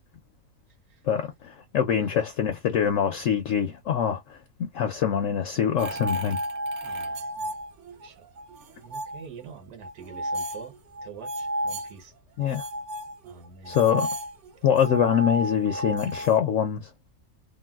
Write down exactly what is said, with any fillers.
But it'll be interesting if they're doing more C G or have someone in a suit or something. Yeah, yeah, sure. Okay, you know, I'm gonna have to give it some thought to watch One Piece. Yeah. Oh, so, what other animes have you seen, like shorter ones?